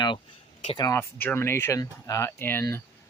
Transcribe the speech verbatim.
know, kicking off germination uh, in